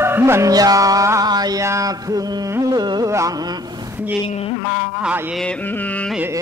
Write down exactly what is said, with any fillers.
บรรยายถึงเรื่องยิ่งมาเอ็ม